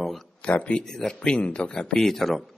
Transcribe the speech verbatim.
Capi- dal quinto capitolo